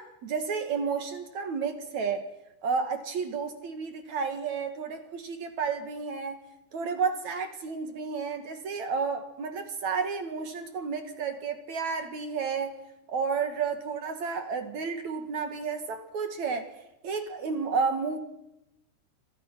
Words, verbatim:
जैसे इमोशंस का मिक्स है, अ, अच्छी दोस्ती भी दिखाई है, थोड़े खुशी के पल भी हैं, थोड़े बहुत सैड सीन्स भी हैं, जैसे अ, मतलब सारे इमोशंस को मिक्स करके प्यार भी है और थोड़ा सा अ, दिल टूटना भी है, सब कुछ है। एक